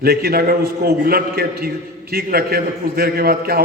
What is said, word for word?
लेकिन अगर उसको उलट के ठीक ठीक रखें तो कुछ देर के बाद क्या